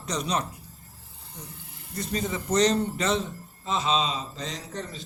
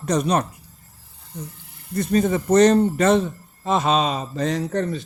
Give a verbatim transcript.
does not. This means that the poem does, aha, bhayankar mistake.